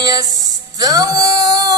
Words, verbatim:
يستوون